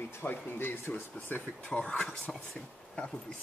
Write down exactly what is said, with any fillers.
tightening these to a specific torque or something. That would be